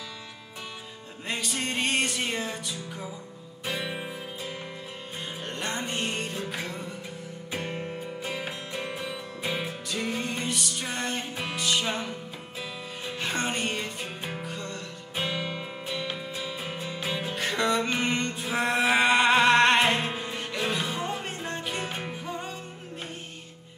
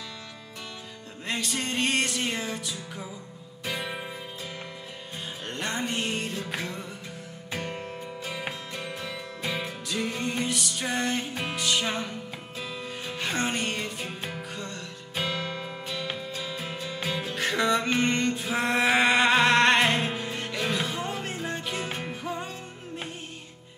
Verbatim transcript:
that makes it easier to go. Well, I need a good distraction, honey, if you could come by.